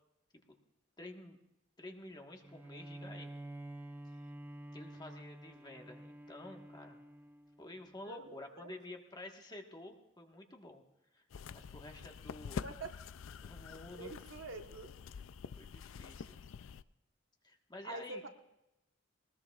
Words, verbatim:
tipo, três três milhões por mês, diga aí, que ele fazia de venda. Então, cara, foi, foi uma loucura. A pandemia para esse setor foi muito bom, mas pro resto do, do mundo isso mesmo. Foi difícil. Mas e aí?